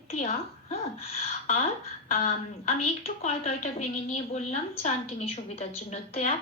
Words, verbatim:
তিয়া, হ্যাঁ। আর আমি একটু কয়টা ভেঙে নিয়ে বললাম চান্টিং এ সুবিধার জন্য। ত্যাগ